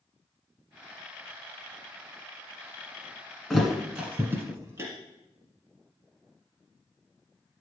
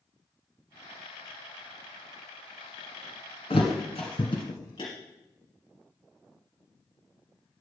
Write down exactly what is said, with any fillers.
(no speech)